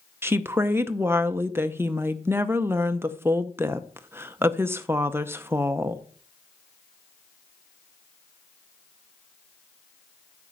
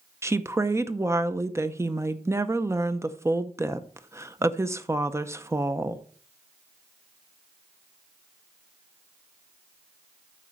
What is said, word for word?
She prayed wildly that he might never learn the full depth of his father's fall.